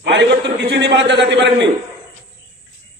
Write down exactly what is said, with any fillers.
বাড়িঘর তো কিছু নিয়ে বাদ যেতে পারেননি।